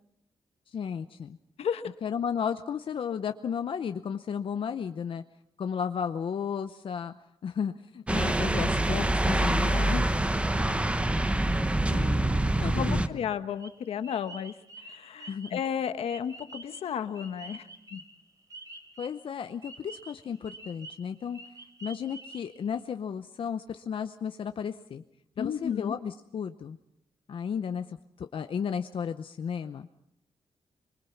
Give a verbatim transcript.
Gente, eu quero um manual de como ser o dar para o meu marido, como ser um bom marido, né, como lavar louça, né, fazer as compras, cozinhar. Não, tô Como brincando. criar, vamos criar não, mas é é um pouco bizarro, né. Pois é, então por isso que eu acho que é importante, né, então, imagina que nessa evolução os personagens começaram a aparecer. Pra você ver o Uhum. absurdo, ainda nessa to ainda na história do cinema